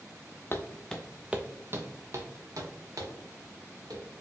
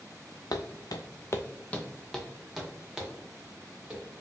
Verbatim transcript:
(no speech)